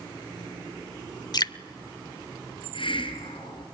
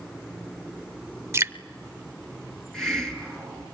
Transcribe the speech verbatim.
(no speech)